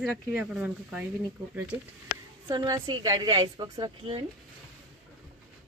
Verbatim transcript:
रखी आपण मन को कहबी कोई प्रोजेक्ट सोनू आसी गाड़ी रे आइस बॉक्स रखिले